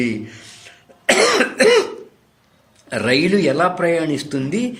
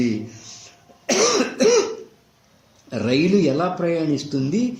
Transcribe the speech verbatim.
రైలు ఎలా ప్రయాణిస్తుంది,